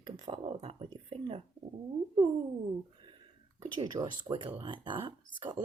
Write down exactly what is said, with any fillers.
You can follow that with your finger. Ooh. Could you draw a squiggle like that? It's got